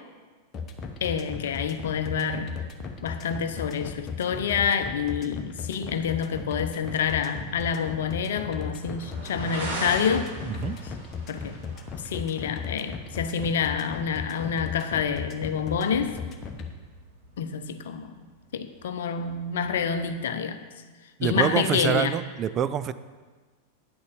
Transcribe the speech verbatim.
eh, que ahí podés ver bastante sobre su historia y sí, entiendo que podés entrar a, a la Bombonera, como así llaman el estadio, uh-huh. porque asimila, eh, se asimila a una, a una caja de, de bombones, es así como, sí, como más redondita, digamos. ¿Le puedo confesar algo? ¿Le puedo confesar?